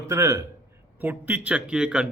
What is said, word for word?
പൊട്ടിച്ചക്കയെ കണ്ടു.